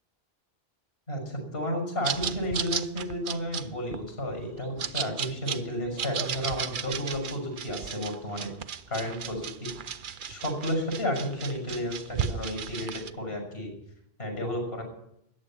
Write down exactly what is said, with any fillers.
আচ্ছা, তোমার হচ্ছে আর্টিফিশিয়াল ইন্টেলিজেন্স নিয়ে যদি তোমাকে আমি বলি, বুঝছো, এটা হচ্ছে আর্টিফিশিয়াল ইন্টেলিজেন্সটা এখন ধরো আমাদের যতগুলো প্রযুক্তি আছে বর্তমানে, কারেন্ট প্রযুক্তি, সবগুলোর সাথে আর্টিফিশিয়াল ইন্টেলিজেন্সটাকে ধরো ইন্টিগ্রেটেড করে আর কি ডেভেলপ করা